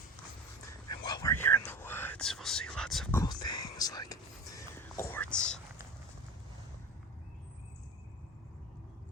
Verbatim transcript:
And while we're here in the woods, we'll see lots of cool things like quartz.